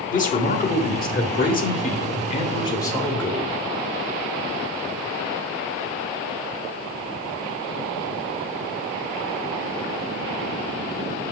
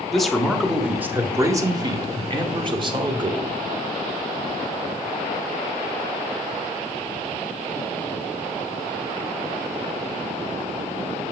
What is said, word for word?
This remarkable beast had brazen feet and antlers of solid gold.